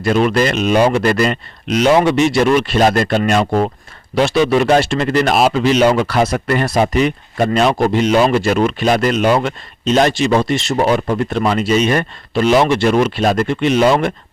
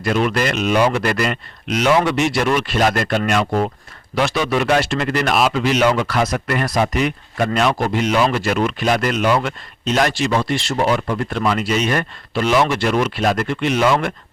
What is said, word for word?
जरूर दें, लौंग दे दें, लौंग भी जरूर खिला दें कन्याओं को। दोस्तों दुर्गा अष्टमी के दिन आप भी लौंग खा सकते हैं, साथ ही कन्याओं को भी लौंग जरूर खिला दें। लौंग, इलायची बहुत ही शुभ और पवित्र मानी गई है, तो लौंग जरूर खिला दें, क्योंकि लौंग